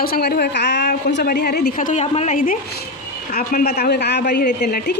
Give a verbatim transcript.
संगवारी हो का कौन सा बारी हरे दिखा तो आप मन ला ही दे आप मन बताओगे का बारी हरे तेला ठीक है।